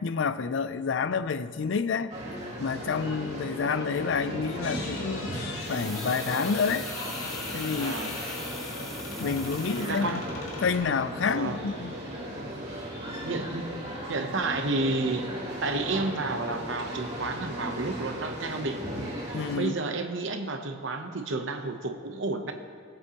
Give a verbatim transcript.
nhưng mà phải đợi giá nó về chín x đấy, mà trong thời gian đấy là anh nghĩ là cũng phải vài tháng nữa đấy. Thì mình có nghĩ kênh, kênh nào khác không? Hiện, hiện tại thì tại vì em vào là vào chứng khoán là vào lúc nó đang cao đỉnh. Ừ. Bây giờ em nghĩ anh vào chứng khoán thị trường đang hồi phục cũng ổn đấy.